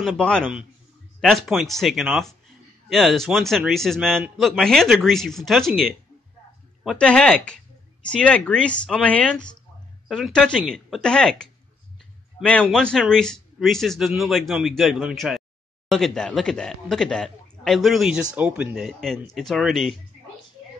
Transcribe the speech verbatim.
on the bottom. That's points taken off. Yeah, this one cent Reese's, man. Look, my hands are greasy from touching it. What the heck? You see that grease on my hands? That's from touching it. What the heck? Man, one cent Reese, Reese's doesn't look like it's gonna be good, but let me try it. Look at that, look at that, look at that. I literally just opened it, and it's already...